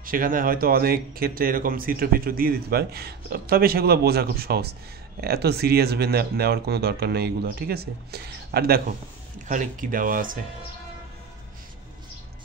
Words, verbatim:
সেখানে হয়তো অনেক ক্ষেত্রে এরকম চিত্র ফিত্র দিয়ে দিতে পারে, তবে সেগুলো বোঝা খুব সহজ, এত সিরিয়াসভাবে নেওয়ার কোনো দরকার নেই এগুলো, ঠিক আছে। আর দেখো এখানে কি দেওয়া আছে,